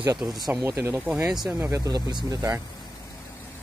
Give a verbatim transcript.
As viaturas do SAMU atendendo a ocorrência, minha viatura da Polícia Militar